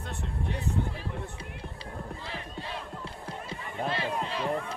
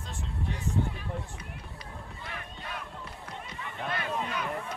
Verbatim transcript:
Yes.